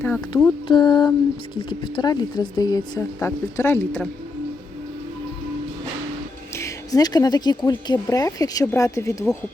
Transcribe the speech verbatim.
Так, тут е, скільки? Півтора літра, здається. Так, півтора літра. Знижка на такі кульки Бреф, якщо брати від двох